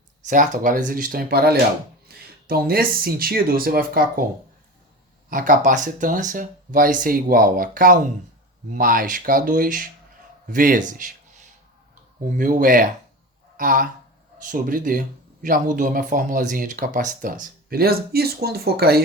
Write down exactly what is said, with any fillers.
certo? Agora eles estão em paralelo. Então, nesse sentido, você vai ficar com a capacitância vai ser igual a K um mais K dois vezes o meu E A sobre D. Já mudou minha formulazinha de capacitância. Beleza? Isso quando for cair